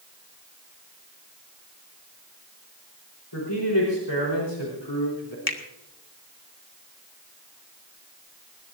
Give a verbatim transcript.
Repeated experiments have proved that